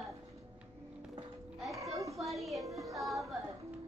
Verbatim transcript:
That's so funny. It's a shower.